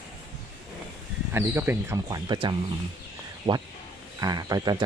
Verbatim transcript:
อันนี้ก็เป็นคำขวัญประจำวัดอ่าประจ